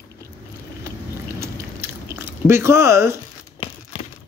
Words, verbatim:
Because